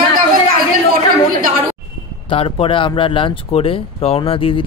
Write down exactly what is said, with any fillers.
তারপরে আমরা লাঞ্চ করে রওনা দিয়ে